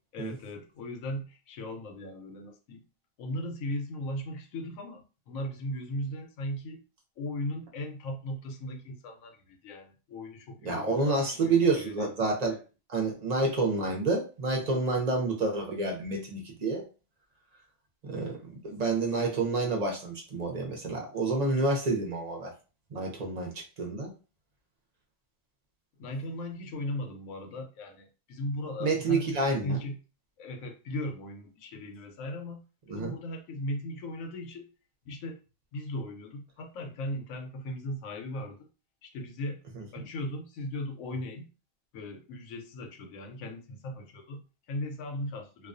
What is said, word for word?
Evet, evet. O yüzden şey olmadı yani, böyle nasıl diyeyim. Onların seviyesine ulaşmak istiyorduk ama onlar bizim gözümüzde sanki o oyunun en top noktasındaki insanlar gibiydi yani. O oyunu çok iyi Ya onun oynuyorlar, aslı aşırı biliyorsun za- seviyede. zaten hani Night Online'dı. Night Online'dan bu tarafa geldi Metin iki diye. Ee, Ben de Night Online'la başlamıştım oraya mesela. O zaman üniversitedeydim ama ben. Night Online çıktığında. Night Online hiç oynamadım bu arada. Yani bizim burada Metin iki ile herkes Metin aynı. iki, evet, evet, biliyorum oyunun içeriğini vesaire ama bizim Hı-hı. burada herkes Metin iki oynadığı için işte biz de oynuyorduk. Hatta bir tane internet kafemizin sahibi vardı. İşte bize açıyordu. Siz diyordu oynayın. Böyle ücretsiz açıyordu yani. Kendi hesap açıyordu. Kendi hesabını kastırıyordu.